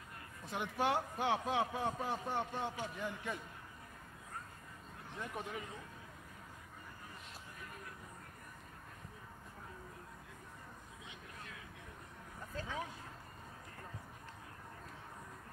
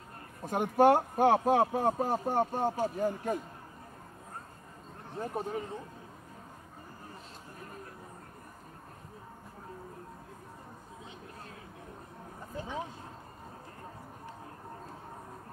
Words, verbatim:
On s'arrête pas, pas, pas, pas, pas, pas, pas, pas, bien, nickel. Bien coordonné le dos. Bouge.